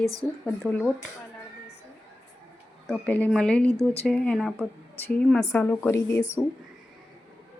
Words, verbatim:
લેશું બધો લોટ તો પહેલે મલાઈ લીધો છે, એના પછી મસાલો કરી દેશું।